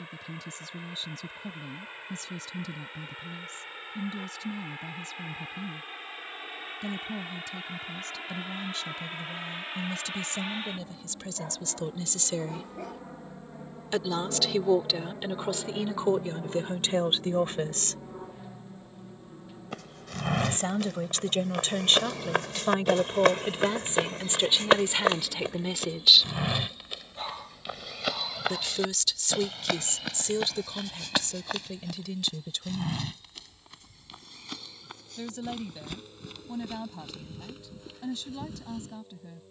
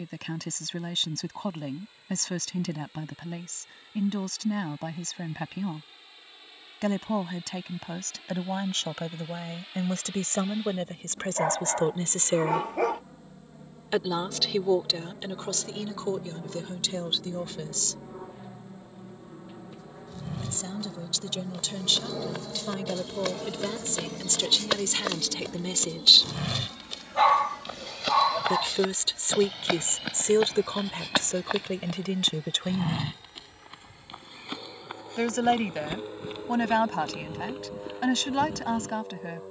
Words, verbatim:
The Countess's relations with Quadling, as first hinted at by the police, endorsed now by his friend Papillon. Galipaud had taken post at a wine shop over the way and was to be summoned whenever his presence was thought necessary. At last he walked out and across the inner courtyard of the hotel to the office, at the sound of which the General turned sharply to find Galipaud advancing and stretching out his hand to take the message. That first sweet kiss sealed the compact so quickly entered into between them. There is a lady there, one of our party in fact, and I should like to ask after her.